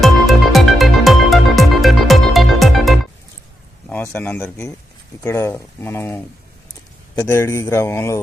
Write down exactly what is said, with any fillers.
నమస్తే అందరికీ. ఇక్కడ మనము పెద్ద ఎడిగి గ్రామంలో